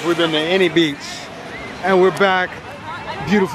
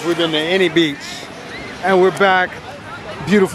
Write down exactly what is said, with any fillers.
We've been to any beach, and we're back. Beautiful.